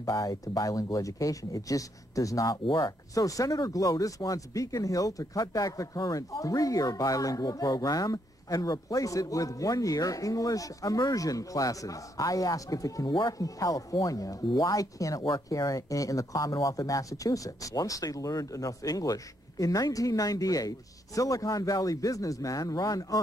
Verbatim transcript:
by to bilingual education. It just does not work. So Senator Glodis wants Beacon Hill to cut back the current three-year bilingual program and replace it with one-year English immersion classes. I ask, if it can work in California, why can't it work here in, in the Commonwealth of Massachusetts? Once they learned enough English. In nineteen ninety-eight, Silicon Valley businessman Ron